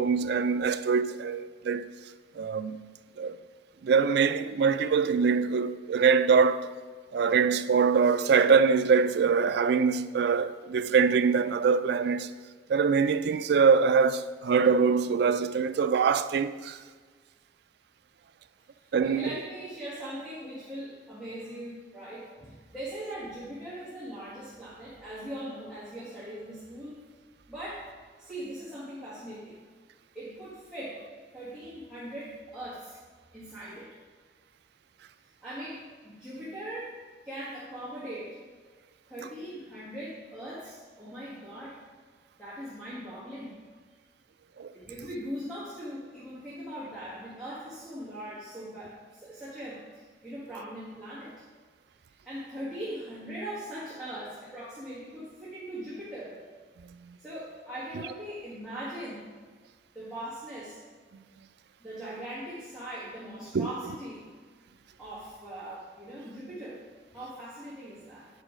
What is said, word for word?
moons and asteroids and like um, uh, there are many multiple things like uh, red dot, uh, red spot dot. Saturn is like uh, having uh, different ring than other planets. There are many things uh, I have heard about solar system. It's a vast thing, and Okay, let me share something which will amaze you, right? They say that Jupiter is the largest planet, as we all know, as we have studied in the school. But see, this is something fascinating. It could fit thirteen hundred Earths inside it. I mean, Jupiter can accommodate thirteen hundred Earths. Oh my god, that is mind boggling. It gives me goosebumps to even think about that. I mean, Earth is so large, so ba- s- such a you know prominent planet, and thirteen hundred of such Earths approximately could fit into Jupiter. So I can only imagine the vastness, the gigantic size, the monstrosity of uh, you know Jupiter. How fascinating is that?